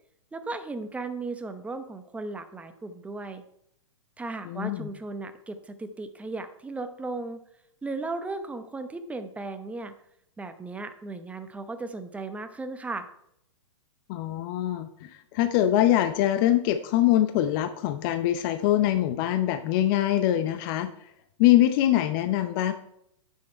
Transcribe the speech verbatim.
แล้วก็เห็นการมีส่วนร่วมของคนหลากหลายกลุ่มด้วย ถ้าหาอืกว่ามชุมชนน่ะเก็บสถิติขยะที่ลดลงหรือเล่าเรื่องของคนที่เปลี่ยนแปลงเนี่ยแบบเนี้ยหน่วยงานเขาก็จะสนใจมากขึ้นค่ะ อ๋อถ้าเกิดว่าอยากจะเริ่มเก็บข้อมูลผลลัพธ์ของการรีไซเคิลในหมู่บ้านแบบง่ายๆเลยนะคะมีวิธีไหนแนะนำบ้าง